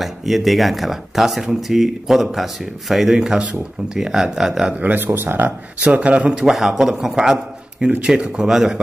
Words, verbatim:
iyo deegaankaba taasi runtii qodobkaasi faa'iidooyinkaas runtii aad aad aad culays ku saara sidoo kale runtii waxa qodobkan ku cad inuu jeedka koobaad